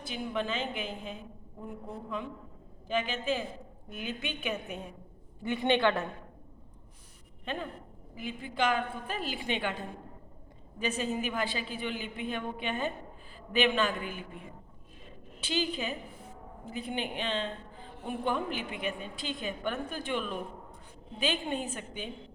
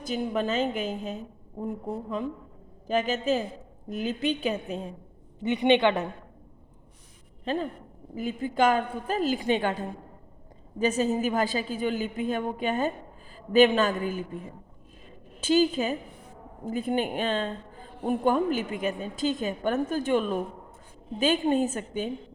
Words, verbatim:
चिन्ह बनाए गए हैं उनको हम क्या कहते हैं? लिपि कहते हैं। लिखने का ढंग है ना, लिपि का अर्थ होता है लिखने का ढंग। जैसे हिंदी भाषा की जो लिपि है वो क्या है? देवनागरी लिपि है। ठीक है, लिखने आ, उनको हम लिपि कहते हैं। ठीक है, परंतु जो लोग देख नहीं सकते